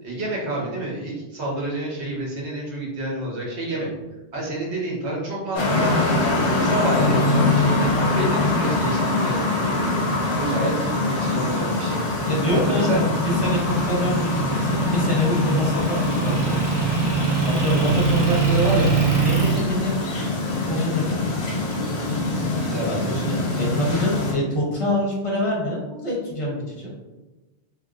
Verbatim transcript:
E, yemek abi değil mi? İlk saldıracağın şey ve senin en çok ihtiyacın olacak şey yemek. Ha senin dediğin tarım çok mantıklı. Sabah ediyorsun şeyde belli bir süre geçtikçe müsait işin olacak bir şey. Ya diyor ki sen bir sene kurtaracağım, bir sene uydurma sokak kurtaracağım. Hatta orada kurtaracakları var ya, neydi şimdi? Güzel arkadaşlar. E tabii canım, e, toprağa hiç para vermeden burada ekeceğim, biçeceğim.